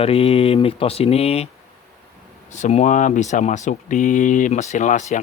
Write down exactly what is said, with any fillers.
Dari Miktos ini semua bisa masuk di mesin las yang